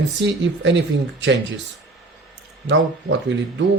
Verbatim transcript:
and see if anything changes. Now what will it do?